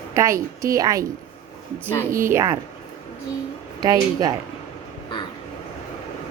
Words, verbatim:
Tie, T I G E R, tiger.